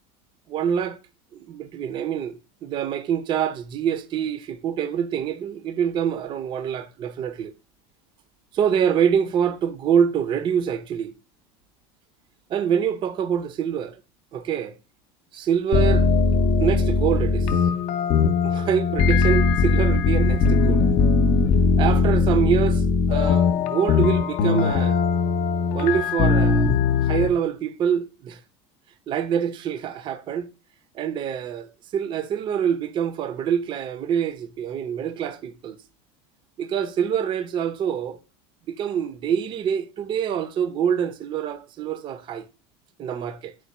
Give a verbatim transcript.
one lakh between. I mean, the making charge, G S T. If you put everything, it will it will come around one lakh definitely. So they are waiting for to gold to reduce actually. And when you talk about the silver, okay, silver next gold it is. My prediction: silver will be a next gold. After some years, uh, gold will become uh, only for uh, higher level people. Like that, it will ha- happen, and uh, sil- uh, silver will become for middle class, middle age. pe- I mean, middle class peoples, because silver rates also become daily day. Today also, gold and silver are, silvers are high in the market.